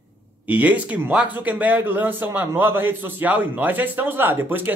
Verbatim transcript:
E eis que Mark Zuckerberg lança uma nova rede social e nós já estamos lá. Depois que